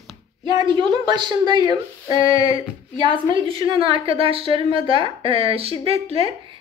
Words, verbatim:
Yani yolun başındayım. Ee, yazmayı düşünen arkadaşlarıma da e, şiddetle